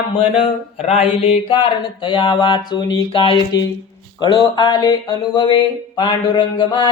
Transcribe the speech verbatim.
मन राहिले कारण तया वाचोनी कायके कळो आले अनुभवे पांडुरंग मा